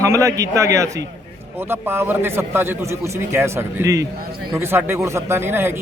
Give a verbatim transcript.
ਹਮਲਾ ਕੀਤਾ ਗਿਆ ਸੀ। ਉਹ ਤਾਂ ਪਾਵਰ ਦੇ ਸੱਤਾ 'ਚ ਤੁਸੀਂ ਕੁਝ ਵੀ ਕਹਿ ਸਕਦੇ ਹੋ ਜੀ, ਕਿਉਂਕਿ ਸਾਡੇ ਕੋਲ ਸੱਤਾ ਨਹੀਂ ਨਾ ਹੈਗੀ।